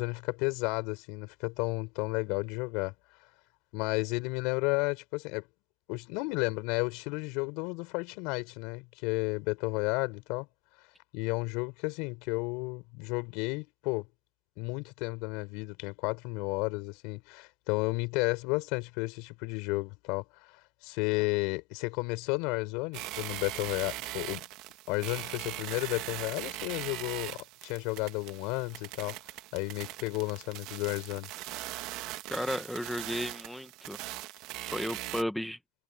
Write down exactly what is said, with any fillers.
ele fica pesado, assim, não fica tão, tão legal de jogar. Mas ele me lembra, tipo assim, é- o- não me lembra, né? É o estilo de jogo do, do Fortnite, né? Que é Battle Royale e tal. E é um jogo que, assim, que eu joguei, pô, muito tempo da minha vida, eu tenho quatro mil horas, assim. Então eu me interesso bastante por esse tipo de jogo e tal. Você você começou no Warzone, tipo, no Battle Royale? O o Warzone foi seu primeiro Battle Royale ou você jogou, tinha jogado algum antes e tal? Aí meio que pegou o lançamento do Warzone. Cara, eu joguei muito. Foi o P U B G.